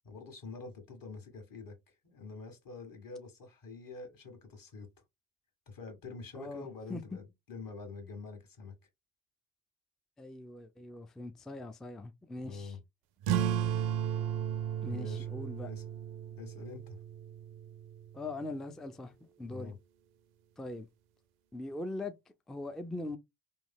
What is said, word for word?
برضه الصنارة انت بتفضل ماسكها في ايدك، انما يا اسطى الاجابة الصح هي شبكة الصيد. انت فا- بترمي الشبكة اه. وبعدين تبقى تلمها بعد ما تجمع لك السمك. ايوه ايوه فهمت، صايع صايع، اه. ماشي. ماشي ماشي. قول بقى. اسأل. اسأل انت. اه انا اللي هسأل، صح، دوري. اه. طيب، بيقول لك هو ابن الم...